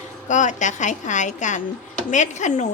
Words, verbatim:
ก็จะคล้ายๆกันเม็ดขนุน